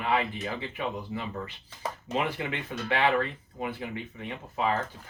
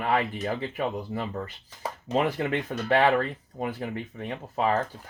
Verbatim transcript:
I D. I'll get you all those numbers. One is going to be for the battery. One is going to be for the amplifier to